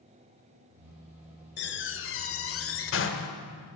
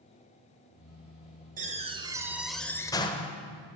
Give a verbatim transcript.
(no speech)